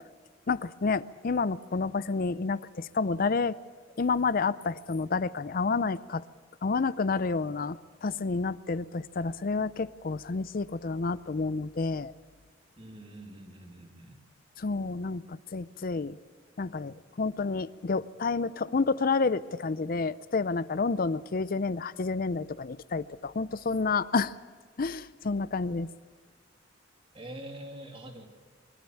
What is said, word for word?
なんかね、今のこの場所にいなくて、しかも誰今まで会った人の誰かに会わないか会わなくなるようなパスになってるとしたら、それは結構寂しいことだなと思うので、うんうんうんうん、そうなんかついついなんかね、本当にタイムと本当トラベルって感じで、例えばなんかロンドンのきゅうじゅうねんだいはちじゅうねんだいとかに行きたいとか、本当そんなそんな感じです。えー、あでも